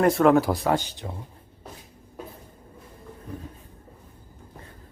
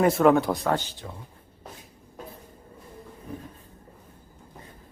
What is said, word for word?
수라면 더 싸시죠.